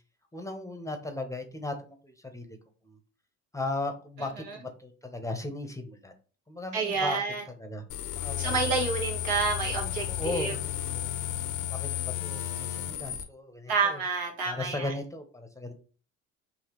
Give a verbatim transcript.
Unang-una talaga ay tinatanong ko yung sarili ko kung, ah, kung bakit ko Mhm. ba 'to talaga sinisimulan. Kumbaga may bakit Ayan. talaga, mga So, may gano'n. layunin ka, may Oo, objective. kung bakit ko ba 'to sinisimulan. So, ganito, Tama, para tama sa 'yan. ganito, para sa gani